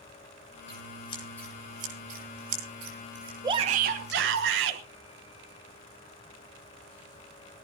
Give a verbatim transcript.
What are you doing?